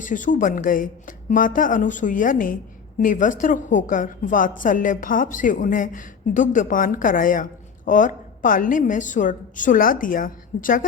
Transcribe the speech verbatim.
शिशु बन गए। माता अनुसुईया ने निवस्त्र होकर वात्सल्य भाव से उन्हें दुग्धपान कराया और पालने में सुला दिया। जगत